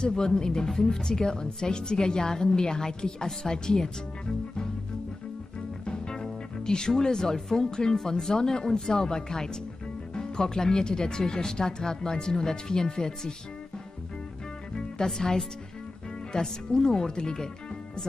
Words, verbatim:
wurden in den fünfziger und sechziger Jahren mehrheitlich asphaltiert. Die Schule soll funkeln von Sonne und Sauberkeit, proklamierte der Zürcher Stadtrat neunzehnhundertvierundvierzig. Das heißt, das Unordentliche